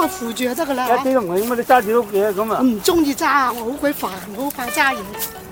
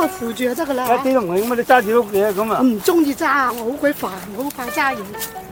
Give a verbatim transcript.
腐住就得噶啦。我啲個我哋揸住碌嘢咁啊。唔中意揸，我好鬼煩，我好怕揸嘢。